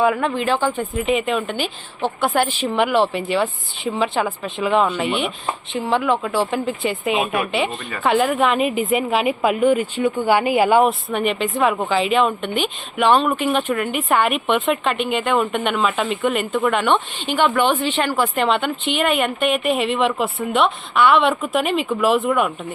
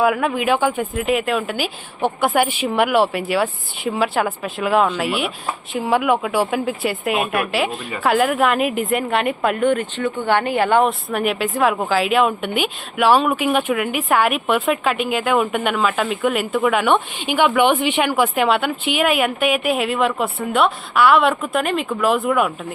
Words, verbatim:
కావాలన్నా video call facility అయితే ఉంటుంది. ఒక్కసారి షిమ్మర్లో ఓపెన్ చేయవా, షిమ్మర్ చాలా స్పెషల్గా ఉన్నాయి. షిమ్మర్లో ఒకటి ఓపెన్ పిక్ చేస్తే ఏంటంటే కలర్ కానీ డిజైన్ కానీ పళ్ళు రిచ్ లుక్ కానీ ఎలా వస్తుందని చెప్పేసి వాళ్ళకి ఒక ఐడియా ఉంటుంది. లాంగ్ లుకింగ్గా చూడండి, శారీ పర్ఫెక్ట్ కటింగ్ అయితే ఉంటుందన్నమాట, మీకు లెంత్ కూడాను. ఇంకా బ్లౌజ్ విషయానికి వస్తే మాత్రం చీర ఎంత అయితే హెవీ వర్క్ వస్తుందో ఆ వర్క్తోనే మీకు బ్లౌజ్ కూడా ఉంటుంది.